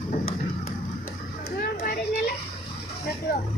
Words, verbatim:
Ngapain parinnya lah? Udah keluar.